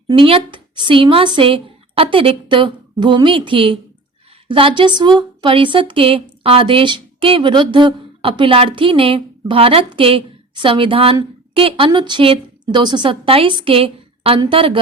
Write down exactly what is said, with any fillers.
नियत सीमा से अतिरिक्त भूमि थी। राजस्व परिषद के आदेश के विरुद्ध अपीलार्थी ने भारत के संविधान के अनुच्छेद दो सौ सत्ताईस के अंतर्गत